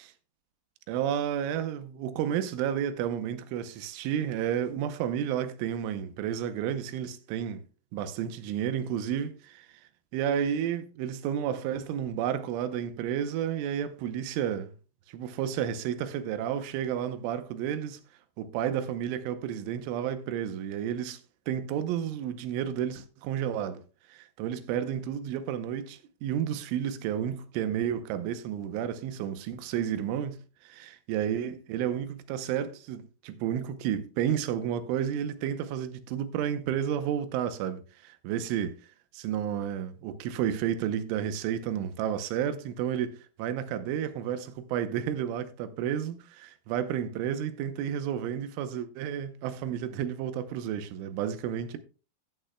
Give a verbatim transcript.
Ela é o começo dela e até o momento que eu assisti é uma família lá que tem uma empresa grande, assim, eles têm bastante dinheiro, inclusive. E aí eles estão numa festa num barco lá da empresa e aí a polícia, tipo, fosse a Receita Federal, chega lá no barco deles, o pai da família, que é o presidente, lá vai preso. E aí eles têm todo o dinheiro deles congelado. Então eles perdem tudo do dia para noite e um dos filhos, que é o único que é meio cabeça no lugar, assim, são cinco, seis irmãos. E aí ele é o único que tá certo, tipo, o único que pensa alguma coisa e ele tenta fazer de tudo para a empresa voltar, sabe? Ver se se não é, o que foi feito ali da receita não estava certo, então ele vai na cadeia, conversa com o pai dele lá que tá preso, vai para a empresa e tenta ir resolvendo e fazer é, a família dele voltar para os eixos. É basicamente